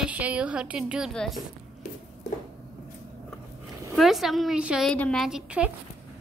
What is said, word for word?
to show you how to do this. First, I'm going to show you the magic trick.